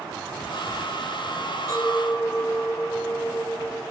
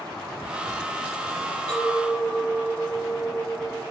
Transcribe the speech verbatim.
(no speech)